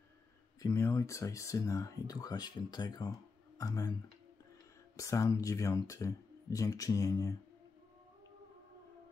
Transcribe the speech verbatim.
W imię Ojca i Syna i Ducha Świętego. Amen. Psalm dziewiąty. Dziękczynienie.